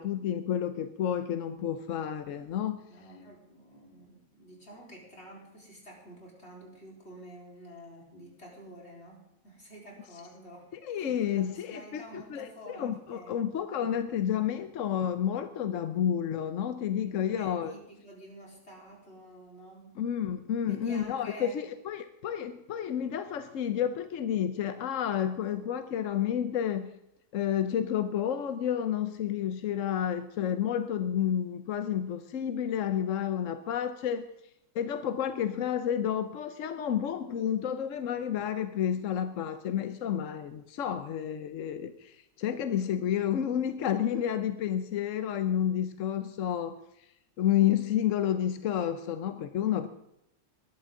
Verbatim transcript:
tutti in quello che può e che non può fare, no? No, mhmm, diciamo che Trump si sta comportando più come un eh, dittatore, no, sei d'accordo? Sì, Lo sì, si nota molto sì, un, forte. un po' con un atteggiamento molto da bullo, no? Ti dico È io. tipico di uno stato, no, Mm, mm, vedi mm, no, è così. E anche poi, poi- poi mi dà fastidio perché dice, ah, qua qua chiaramente eh, c'è troppo odio, non si riuscirà, cioè è molto, mm, quasi impossibile arrivare a una pace. E dopo qualche frase dopo, siamo a un buon punto, dovremmo arrivare presto alla pace. Ma insomma, eh, non so, eh, eh, cerca di seguire un'unica linea di pensiero in un discorso un singolo discorso, no? Perché uno